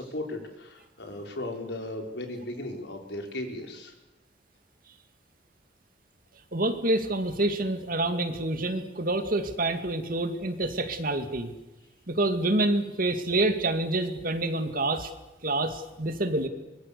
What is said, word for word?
supported uh, from the very beginning of their careers. Workplace conversations around inclusion could also expand to include intersectionality because women face layered challenges depending on caste, class, disability.